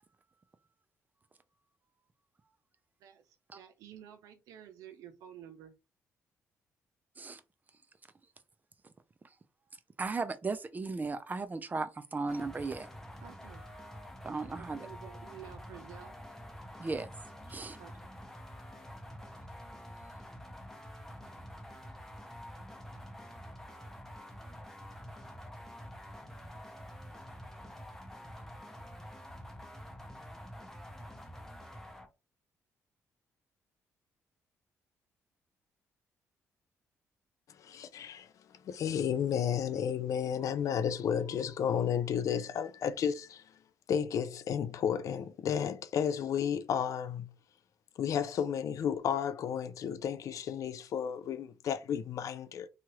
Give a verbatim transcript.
That's that email right there. Is it your phone number? I haven't. That's an email. I haven't tried my phone number yet. Okay. I don't know how to. Email for Zelle? Yes. Amen, amen. I might as well just go on and do this. I, I just think it's important that as we are, we have so many who are going through. Thank you, Shanice, for re- that reminder